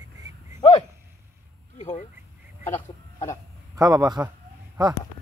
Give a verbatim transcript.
ঐ কি হ'ল? আদা আদা খা বাবা খা খা